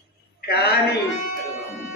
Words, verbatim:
కానీ